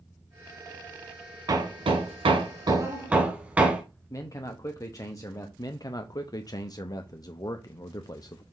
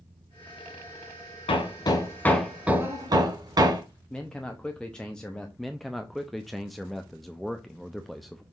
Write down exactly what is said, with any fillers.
Men cannot quickly change their met- men cannot quickly change their methods of working or their place of